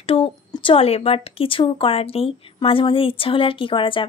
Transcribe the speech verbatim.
একটু চলে, বাট কিছু করার নেই, মাঝে মাঝে ইচ্ছা হলে আর কি করা যাবে।